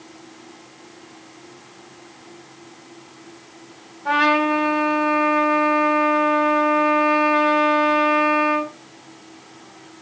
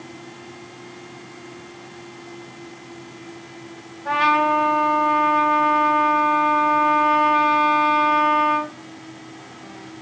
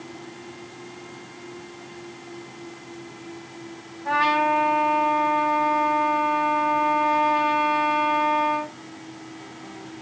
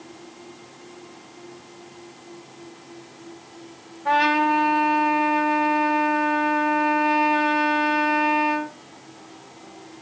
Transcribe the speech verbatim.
(no speech)